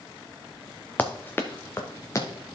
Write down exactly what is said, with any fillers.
(no speech)